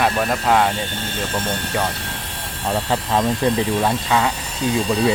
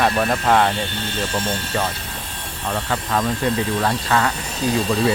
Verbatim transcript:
หาดบอนภาเนี่ยมีเรือประมงจอดเอาละครับพาเพื่อนๆไปดูร้านค้าที่อยู่บริเวณ